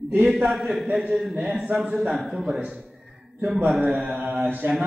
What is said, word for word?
data the patches ne samse dan tumbares tumbar shana